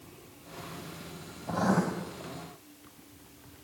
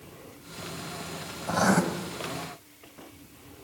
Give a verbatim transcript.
(no speech)